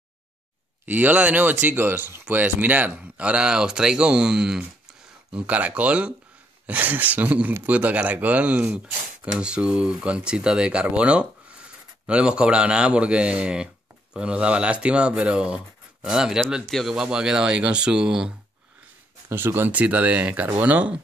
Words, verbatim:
Y hola de nuevo chicos, pues mirad, ahora os traigo un, un caracol, es un puto caracol con su conchita de carbono. No le hemos cobrado nada porque, porque nos daba lástima, pero nada, miradlo el tío, qué guapo ha quedado ahí con su, con su conchita de carbono.